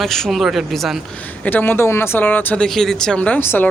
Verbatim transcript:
অনেক সুন্দর একটা ডিজাইন। এটার মধ্যে ওন্না সালোয়ার আছে, দেখিয়ে দিচ্ছি আমরা। সালোয়ার